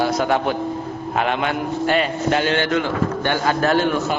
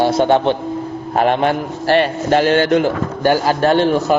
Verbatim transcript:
Ustaz Afud, halaman eh dalilnya dulu. Dal ad-dalil